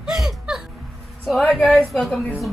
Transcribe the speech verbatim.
So hi guys, welcome to